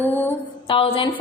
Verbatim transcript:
two thousand